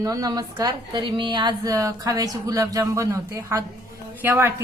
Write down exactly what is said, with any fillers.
नमस्कार. तरी मी आज खव्याचे गुलाबजाम बनवते. हा ह्या वाटी